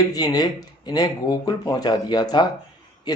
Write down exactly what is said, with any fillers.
जी ने इन्हें गोकुल पहुंचा दिया था।